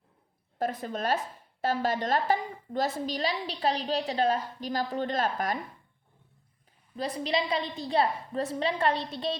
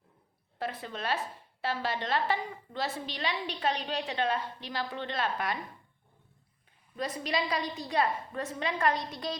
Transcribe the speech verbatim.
per sebelas tambah delapan, dua puluh sembilan dikali dua itu adalah lima puluh delapan. dua puluh sembilan kali tiga, dua puluh sembilan kali tiga